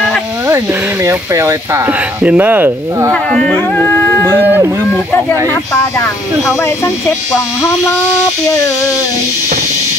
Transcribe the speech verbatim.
เอ้ยนี่แมวเปลวตาเห็นเนอะมือมือมือมือก็จะนับปลาดังเอาไว้สั้นเช็ดกล่องหอมล้อเปีย